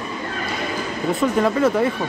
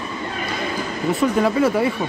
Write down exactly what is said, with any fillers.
Pero suelten la pelota, viejo.